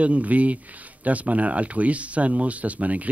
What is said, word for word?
irgendwie, dass man ein Altruist sein muss, dass man ein